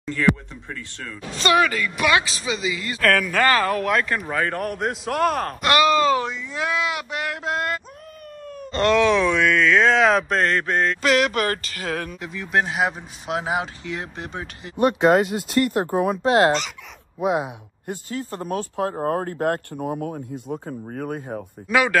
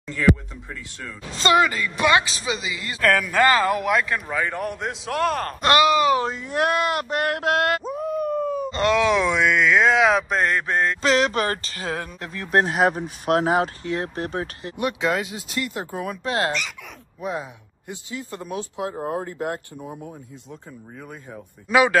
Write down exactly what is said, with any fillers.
here with them pretty soon. thirty bucks for these, and now I can write all this off. Oh yeah, baby. Woo! Oh yeah, baby. Bibberton. Have you been having fun out here, Bibberton? Look guys, his teeth are growing back. Wow. His teeth for the most part are already back to normal and he's looking really healthy. No doubt.